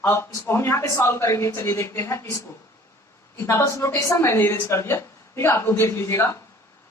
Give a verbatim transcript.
अब इसको हम यहाँ पे सॉल्व करेंगे। चलिए देखते हैं इसको। इतना बस नोटेशन मैंने इरेज कर दिया, ठीक है, आप लोग देख लीजिएगा।